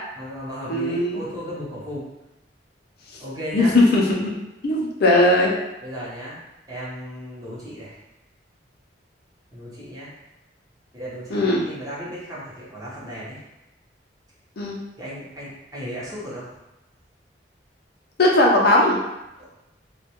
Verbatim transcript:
Mà, mà hợp lý, cô thua cái mục khẩu phục. Ok nhá. Rồi. Bây giờ nhá, em đố chị này. Em đố chị nhá. Thì đây đố chị, ừ. khi mà David Beckham thực hiện quả đá phạt nền ấy, ừ. thì anh anh anh ấy đã sút được không? Tức vào quả bóng.